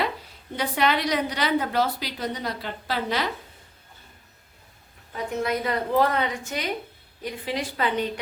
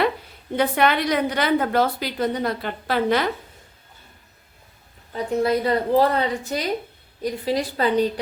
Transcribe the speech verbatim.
இந்த சாரீலேருந்து தான் இந்த ப்ளவுஸ் பீட் வந்து நான் கட் பண்ணேன். பார்த்தீங்களா, இதை ஓரம் அரைச்சி இது ஃபினிஷ் பண்ணிவிட்டு